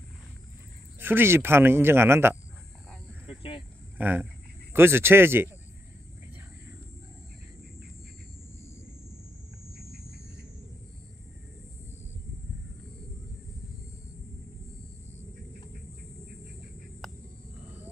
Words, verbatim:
수리집화는 인정 안 한다. 예. 거기서 쳐야지.